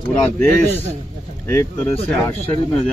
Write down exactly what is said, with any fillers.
पूरा देश एक तरह से आश्चर्य में